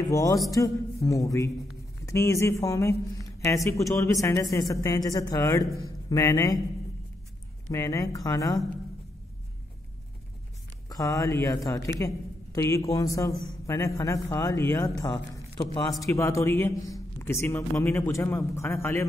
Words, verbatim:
Watched movie, इतनी easy form है। ऐसे कुछ और भी सेंटेंस ले सकते हैं, जैसे थर्ड, मैंने मैंने खाना खा लिया था, ठीक है। तो ये कौन सा, मैंने खाना खा लिया था, तो पास्ट की बात हो रही है। किसी मम्मी ने पूछा खाना खा लिया,